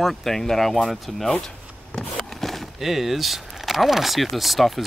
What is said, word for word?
important thing that I wanted to note is I want to see if this stuff is